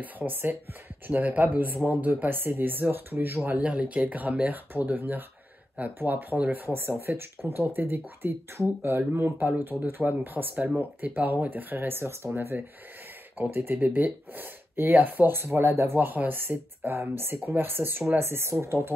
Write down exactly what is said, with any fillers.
français, tu n'avais pas besoin de passer des heures tous les jours à lire les cahiers de grammaire pour devenir, euh, pour apprendre le français. En fait, tu te contentais d'écouter tout euh, le monde parler autour de toi, donc principalement tes parents et tes frères et sœurs si tu en avais quand tu étais bébé. Et à force voilà, d'avoir euh, euh, ces conversations-là, ces sons que tu entends